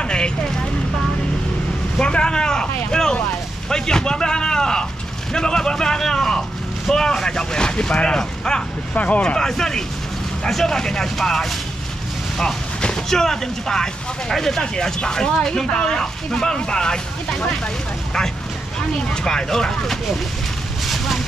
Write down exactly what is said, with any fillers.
你。王八蛋啊！哎呦，快叫王八蛋啊！你有冇怪王八蛋啊？多啊，来就回来。一百啦，啊，一百块啦。一百算你，来小白电来一百，啊，小白电一百，来只大姐来一百，两包了，两包两百来。一百块，来，一百，好来。